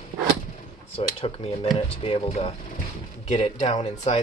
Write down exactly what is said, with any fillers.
So it took me a minute to be able to get it down inside